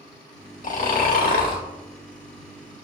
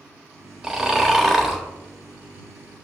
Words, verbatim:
(no speech)